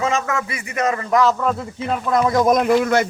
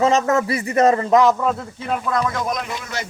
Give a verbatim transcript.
এখন আপনারা বীজ দিতে পারবেন বা আপনারা যদি কেনার পরে আমাকে বলেন রবিউল ভাই